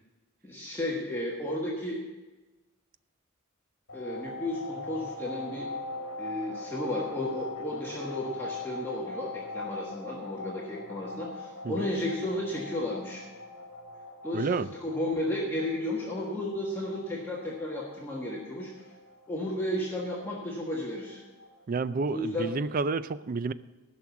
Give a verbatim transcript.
Şey, e, oradaki e, nükleus pulposus denen bir e, sıvı var. O, o, o dışarı doğru taştığında oluyor eklem arasından, omurgadaki eklem arasından. Onu enjeksiyonla çekiyorlarmış. Dolayısıyla artık o bombede geri gidiyormuş ama bunu da sanırım tekrar tekrar yaptırman gerekiyormuş. Omurgaya işlem yapmak da çok acı verir. Yani bu yüzden... bildiğim kadarıyla çok milimetre